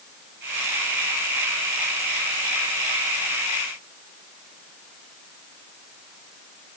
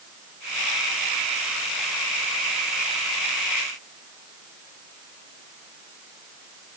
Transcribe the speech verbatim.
(no speech)